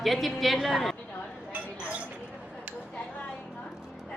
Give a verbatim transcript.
เจ็ดสิบเจ็ดเลย